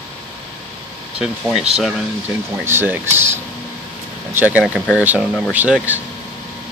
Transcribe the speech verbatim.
ten point seven, ten point six. And checking a comparison on number six.